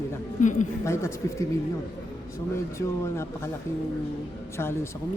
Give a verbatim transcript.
Bayad that's fifty million. So medyo napakalaking challenge sa community.